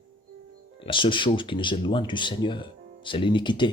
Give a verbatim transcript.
La seule chose qui nous éloigne du Seigneur, c'est l'iniquité.